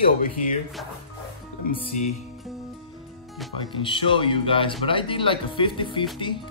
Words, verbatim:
over here. Let me see if I can show you guys, but I did like a fifty fifty.